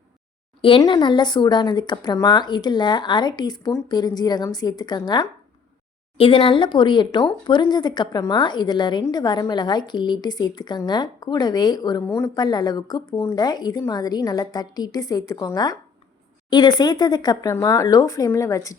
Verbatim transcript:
எண்ணெய் நல்லா சூடானதுக்கப்புறமா இதில் அரை டீஸ்பூன் பெருஞ்சீரகம் சேர்த்துக்கங்க. இது நல்லா பொரியட்டும். பொரிஞ்சதுக்கப்புறமா இதில் ரெண்டு வரமிளகாய் கிள்ளிட்டு சேர்த்துக்கங்க. கூடவே ஒரு மூணு பல் அளவுக்கு பூண்டை இது மாதிரி நல்லா தட்டிட்டு சேர்த்துக்கோங்க. இதை சேர்த்ததுக்கப்புறமா லோ ஃப்ளேமில் வச்சுட்டு